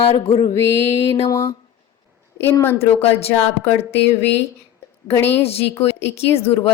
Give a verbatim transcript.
गुरुवे नमः। इन मंत्रों का जाप करते हुए गणेश जी को इक्कीस दुर्वा